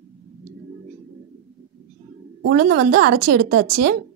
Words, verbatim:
உளுந்து வந்து அரைச்சி எடுத்தாச்சு.